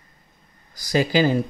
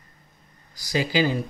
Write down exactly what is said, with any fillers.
second